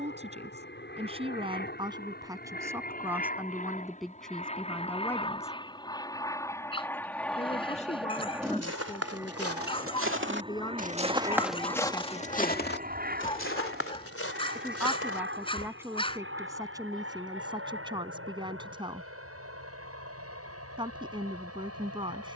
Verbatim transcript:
voltages, and she ran out of a patch of soft grass under one of the big trees behind our wagons. There were bushy wildflowers also in the grove, and beyond them were overlaid scattered fields. It was after that that the natural effect of such a meeting and such a chance began to tell. Stumpy end of a broken branch